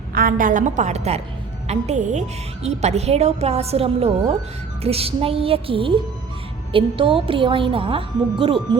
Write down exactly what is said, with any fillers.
ఆండాళ్ళమ్మ పాడతారు. అంటే ఈ పదిహేడవ పాసురంలో కృష్ణయ్యకి ఎంతో ప్రియమైన ముగ్గురు